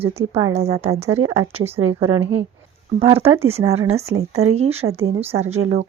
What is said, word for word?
समजुती पाळल्या जातात. जरी आजचे स्त्रीकरण हे भारतात दिसणार नसले तरीही श्रद्धेनुसार जे लोक